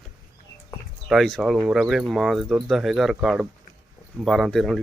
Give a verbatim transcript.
ਢਾਈ ਸਾਲ ਉਮਰ ਹੈ ਵੀਰੇ। ਮਾਂ ਦੇ ਦੁੱਧ ਦਾ ਹੈਗਾ ਰਿਕਾਰਡ ਬਾਰਾਂ ਤੇਰਾਂ ਲੀਟਰ।